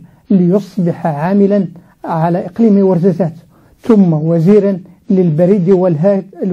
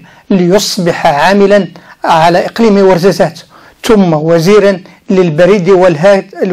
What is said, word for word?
ليصبح عاملا على إقليم ورزازات ثم وزيرا للبريد والهاتف